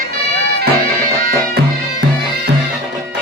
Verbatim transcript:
(no speech)